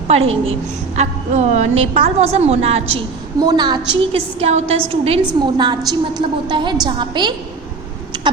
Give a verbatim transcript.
पढ़ेंगे। Nepal was a monarchy. Monarchy किस क्या होता है स्टूडेंट्स? मोनार्ची मतलब होता है जहाँ पे